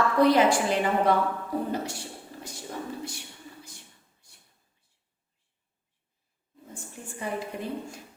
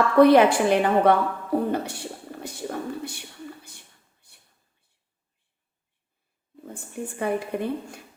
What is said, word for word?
आपको ही एक्शन लेना होगा। ओम नमः शिवाय, नमः शिवाय, नमः शिवाय, नमः शिवाय। बस प्लीज गाइड करें।